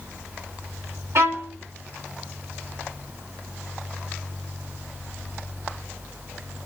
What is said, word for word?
(no speech)